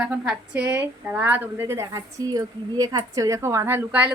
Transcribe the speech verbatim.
এখন খাচ্ছে, দাঁড়া তোমাদেরকে দেখাচ্ছি ও কি দিয়ে খাচ্ছে। ওই দেখো মাথা লুকায়